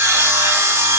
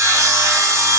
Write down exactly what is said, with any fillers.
(no speech)